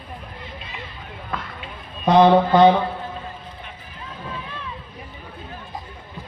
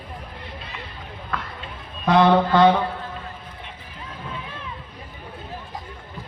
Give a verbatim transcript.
Halo, halo.